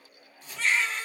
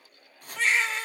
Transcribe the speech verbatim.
(no speech)